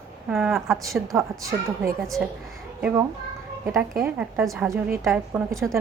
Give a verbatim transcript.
আধসেদ্ধ আধসেদ্ধ হয়ে গেছে এবং এটাকে একটা ঝাঁঝরি টাইপ কোনো কিছুতে